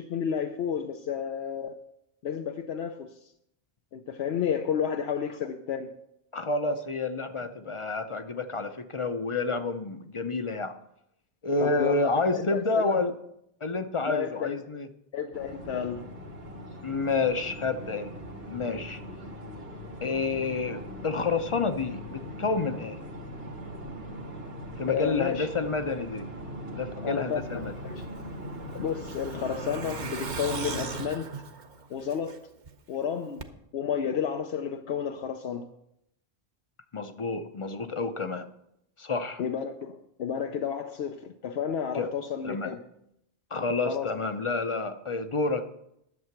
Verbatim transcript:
مين اللي هيفوز، بس لازم يبقى في تنافس، انت فاهمني، كل واحد يحاول يكسب التاني. خلاص، هي اللعبة هتبقى هتعجبك على فكرة، وهي لعبة جميلة يعني. طب آه يلا عايز تبدأ تبدأ ولا أسئلة؟ اللي انت لا عايزه؟ ابدأ، عايزني؟ ابدأ انت يلا. ماشي، هبدأ أنا. ماشي. آه الخرسانة دي بتتكون من ايه في مجال آه الهندسة ماشي، المدني دي؟ ده في مجال انا الهندسة فاهمك المدني. ماشي. بص، الخرسانة بتتكون من اسمنت وزلط ورمل ومية، دي العناصر اللي بتكون الخرسانة. مظبوط، مظبوط أوي كمان. صح. يبقى انا كده يبقى انا كده واحد صفر، اتفقنا، عرفت ك... اوصل تمام. لإجابة. خلاص خلاص. تمام. لا لا، آه، دورك.